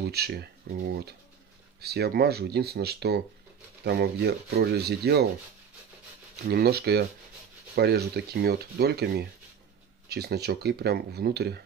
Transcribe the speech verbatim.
лучшие. Вот. Все обмажу. Единственное, что там, где прорези делал, немножко я порежу такими вот дольками чесночок и прям внутрь